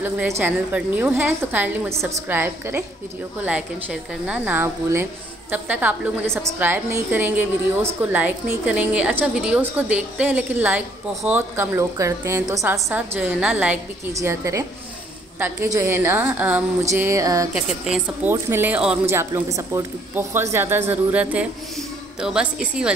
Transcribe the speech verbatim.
लोग मेरे चैनल पर न्यू हैं तो काइंडली मुझे सब्सक्राइब करें, वीडियो को लाइक एंड शेयर करना ना भूलें। तब तक आप लोग मुझे सब्सक्राइब नहीं करेंगे, वीडियोस को लाइक नहीं करेंगे। अच्छा, वीडियोस को देखते हैं लेकिन लाइक बहुत कम लोग करते हैं, तो साथ साथ जो है ना लाइक भी कीजिए करें, ताकि जो है ना आ, मुझे आ, क्या कहते हैं सपोर्ट मिले, और मुझे आप लोगों के सपोर्ट की बहुत ज़्यादा ज़रूरत है। तो बस इसी वजह